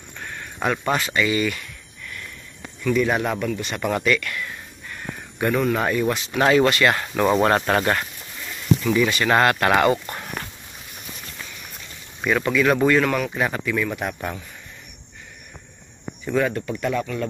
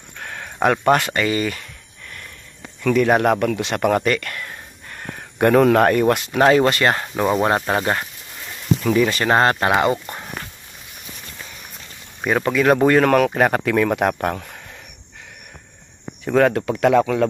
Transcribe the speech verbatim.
alpas ay hindi lalaban do sa pangati. Ganun, naiwas, naiwas siya, nawawala talaga. Hindi na siya natalaok. Pero pag yung labuyo namang kinakati may matapang, sigurado pag talaok ng labuyo